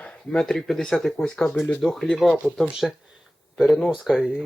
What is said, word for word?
метрів п'ятдесят якогось кабелю до хліва, а потім ще переноска і